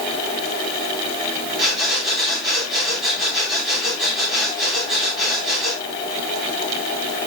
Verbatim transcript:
(no speech)